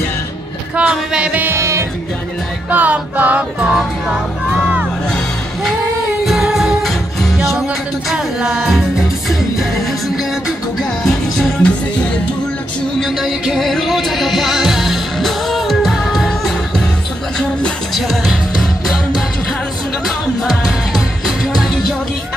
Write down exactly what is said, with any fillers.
Call me, baby. Bum, bum, bum, bum. Hey, girl. 영어 같은 달라. 불러주면 나에게로 다가와. 놀라. 순간처럼 맞아. 널 마주하는 순간, oh my.